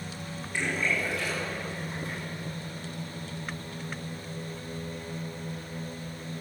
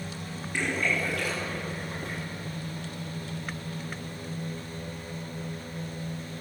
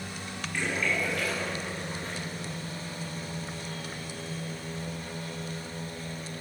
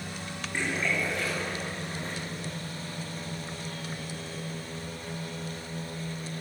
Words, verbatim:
(no speech)